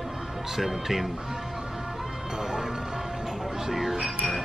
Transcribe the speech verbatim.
seventeen, uh, what was the year?